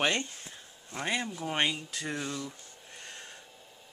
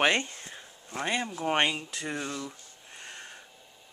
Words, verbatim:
way, I am going to